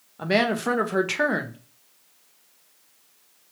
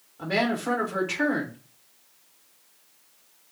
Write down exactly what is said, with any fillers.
A man in front of her turned.